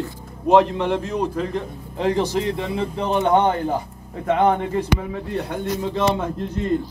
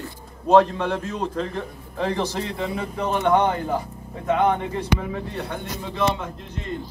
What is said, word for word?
واجمل بيوت القصيدة الندرة الهائلة تعانق اسم المديح اللي مقامه جزيل.